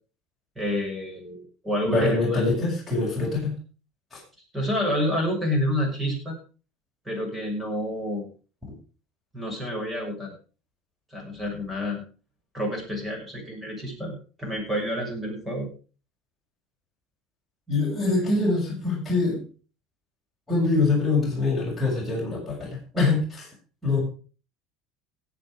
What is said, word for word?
eh, o algo que ¿Barras genere, metálicas que no frotan? no sé, algo, algo que genere una chispa, pero que no, no se me vaya a agotar. O sea, no sé, alguna ropa especial, no sé, que genere chispa, que me pueda ayudar a encender el fuego. Yo, es que yo no sé por qué cuando digo esa pregunta se me viene a la cabeza ya de una pala. No.